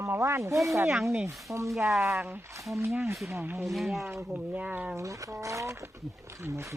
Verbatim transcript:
มาว่านนี่ห่มยางนี่ห่มยางห่มย่างพี่น้องห่มยางห่มยางนะคะ